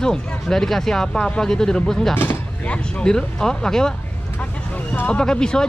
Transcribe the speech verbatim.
Langsung, nggak dikasih apa-apa gitu, direbus enggak? Ya. Dire oh, pakai apa? Oh, pakai pisau aja.